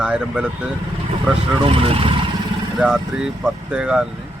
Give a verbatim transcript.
നായരമ്പലത്ത് പ്രഷറുടെ മുമ്പിൽ വെച്ച് രാത്രി പത്തേ കാലിന്